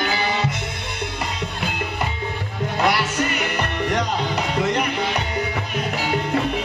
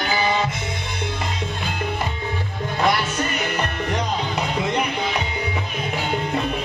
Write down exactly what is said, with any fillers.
Asik, ya, goyang.